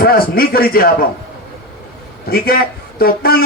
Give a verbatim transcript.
trust नहीं करी जे आप ठीक है तो